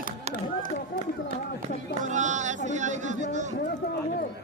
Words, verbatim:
ऐसे ही आएगा अभी तो